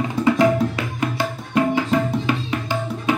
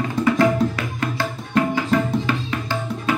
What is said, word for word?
(no speech)